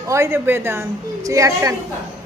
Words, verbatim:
ওই যে বেদান চেয়ারটা